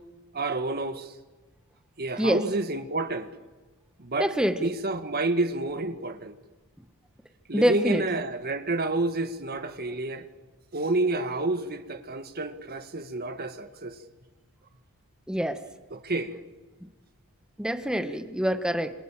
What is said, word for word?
Our own house. A house Yes, is important, but definitely. peace of mind is more important. Living in Definitely. a rented house is not a failure. Owning a house with a constant trust is not a success. Yes, Okay. definitely. You are correct.